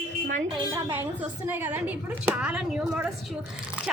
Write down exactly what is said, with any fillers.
మంచి బ్యాంగిల్స్ వస్తున్నాయి కదండి ఇప్పుడు చాలా న్యూ మోడల్స్ చూ